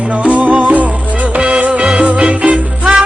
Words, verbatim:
น้อง